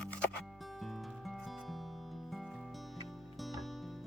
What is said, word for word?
(no speech)